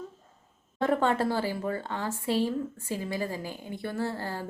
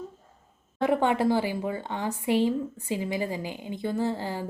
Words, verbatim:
വേറൊരു പാട്ടെന്ന് പറയുമ്പോൾ ആ സെയിം സിനിമയിൽ തന്നെ എനിക്കൊന്ന്